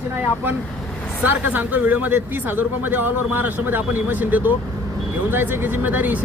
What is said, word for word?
नाही आपण सारखं सांगतो व्हिडिओमध्ये तीस हजार रुपयामध्ये ऑल ओव्हर महाराष्ट्रामध्ये आपण ही मशीन देतो. घेऊन जायचं की जिम्मेदारी